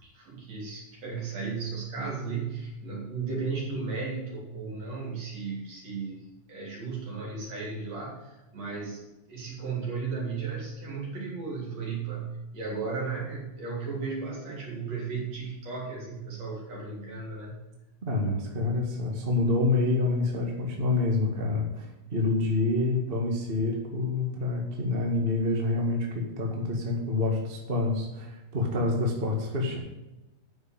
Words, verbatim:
que espero que sair das suas casas ali, independente do mérito ou não, se, se é justo ou não eles saírem de lá, mas esse controle da mídia acho que é muito perigoso em Floripa. E agora, né, é o que eu vejo bastante, o prefeito TikToker, assim, que o pessoal fica brincando, né? Ah, mas, cara, só, só mudou o meio, a mensagem continua a mesma, cara. Iludir pão e circo para que, né, ninguém veja realmente o que está acontecendo por baixo dos panos, por trás das portas fechadas.